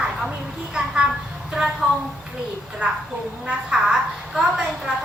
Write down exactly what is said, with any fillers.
ก็มีวิธีการทำกระทงกลีบกระพุ้งนะคะก็เป็นกระ